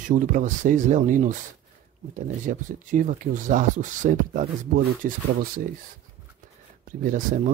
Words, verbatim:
Júlio para vocês, leoninos. Muita energia positiva, que os astros sempre tragam as boas notícias para vocês. Primeira semana.